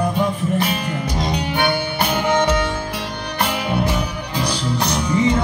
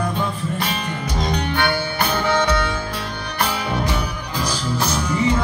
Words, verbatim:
Stava frente a me,